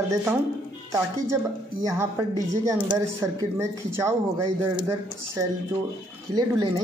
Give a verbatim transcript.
कर देता हूँ, ताकि जब यहाँ पर डीजे के अंदर सर्किट में खिंचाव होगा, इधर उधर सेल जो हिले डुले नहीं